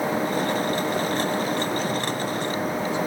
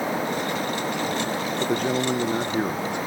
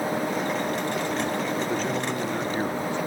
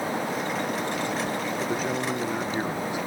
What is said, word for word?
The gentleman in that here.